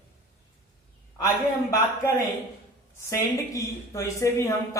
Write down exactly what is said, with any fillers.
आगे हम बात करें सेंड की, तो इसे भी हम